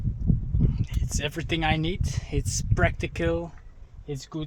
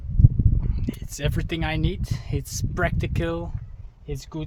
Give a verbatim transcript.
It's everything I need. It's practical, it's good